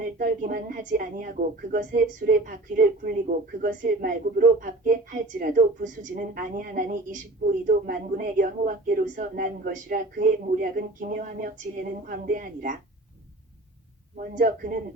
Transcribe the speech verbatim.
떨기만은 하지 아니하고 그것의 술에 바퀴를 굴리고 그것을 말굽으로 밟게 할지라도 부수지는 아니하나니 이십구 이도 만군의 여호와께로서 난 것이라. 그의 모략은 기묘하며 지혜는 광대하니라. 먼저 그는